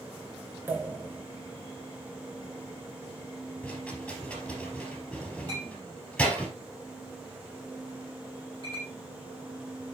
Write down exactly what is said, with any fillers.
(no speech)